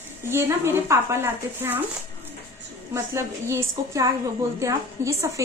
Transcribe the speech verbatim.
ये ना मेरे पापा लाते थे आम, मतलब ये इसको क्या बोलते हैं आप, ये सफेद